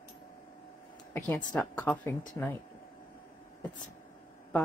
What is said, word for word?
I can't stop coughing tonight. It's